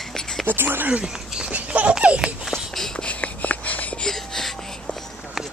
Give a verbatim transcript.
Let's run, hurry.